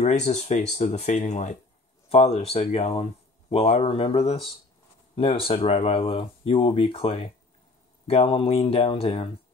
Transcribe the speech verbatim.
He raised his face to the fading light. "Father," said Galen, "will I remember this?" "No," said Rabbi Lowe, "you will be clay." Galen leaned down to him.